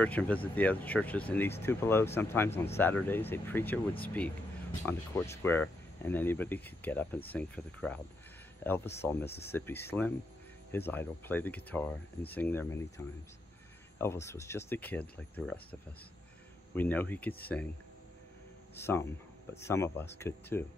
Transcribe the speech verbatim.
church and visit the other churches in East Tupelo. Sometimes on Saturdays a preacher would speak on the court square and anybody could get up and sing for the crowd. Elvis saw Mississippi Slim, his idol, play the guitar and sing there many times. Elvis was just a kid like the rest of us. We know he could sing some, but some of us could too.